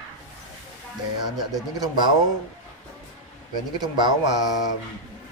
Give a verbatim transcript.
để nhận được những cái thông báo về những cái thông báo mà